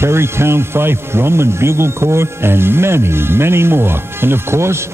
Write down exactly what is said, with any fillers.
Perrytown Fife Drum and Bugle Corps, and many, many more. And of course,